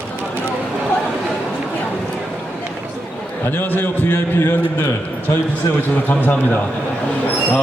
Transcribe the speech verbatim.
안녕하세요, 브이아이피 회원님들. 저희 부스에 오셔서 감사합니다. 아,